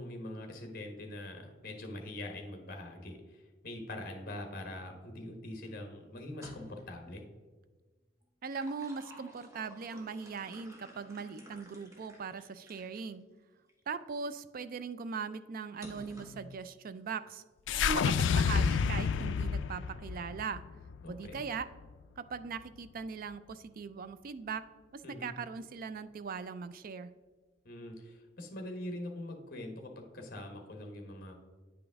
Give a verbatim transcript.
May mga residente na medyo mahiyain magbahagi, may paraan ba para unti-unti silang maging mas komportable? Alam mo, mas komportable ang mahiyain kapag maliit ang grupo para sa sharing. Tapos, pwede rin gumamit ng anonymous suggestion box. Bahagi kahit hindi nagpapakilala. O di Okay. kaya, kapag nakikita nilang positibo ang feedback, mas Mm. nagkakaroon sila ng tiwalang mag-share. Hmm, mas madali rin akong magkwento kapag kasama ko lang yung mga